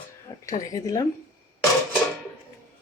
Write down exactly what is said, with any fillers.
একটা রেখে দিলাম।